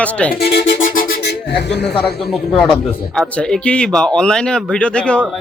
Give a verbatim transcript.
First time একজন আরেকজন নতুন করে অর্ডার দিয়েছে। আচ্ছা, এ কি বা অনলাইনে ভিডিও দেখে